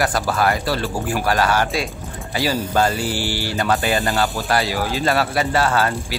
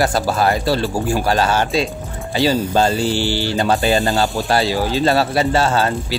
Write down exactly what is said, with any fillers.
Sa baha ito, lubog yung kalahati. Ayun, bali namatayan na nga po tayo. Yun lang ang kagandahan.